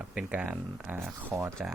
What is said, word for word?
เป็นการอ่าคอจาก